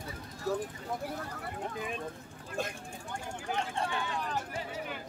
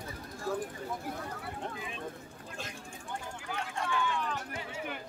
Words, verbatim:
John.